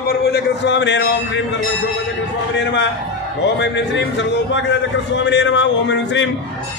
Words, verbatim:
स्वामी ओम श्रीं सर्वशोभचक्र स्वामी नमः ओम ऐं श्रीं सर्वोपाकृत चक्र स्वामी नमः ओम ऐं श्रीं